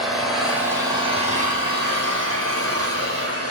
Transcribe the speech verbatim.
(no speech)